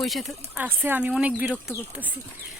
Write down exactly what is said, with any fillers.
ওই সাথে আছে আমি অনেক বিরক্ত করতেছি।